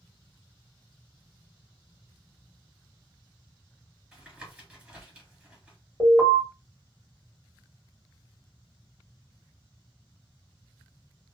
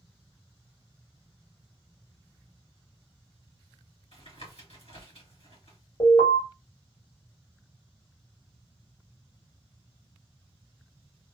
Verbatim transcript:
(no speech)